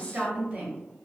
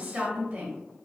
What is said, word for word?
Stop and think.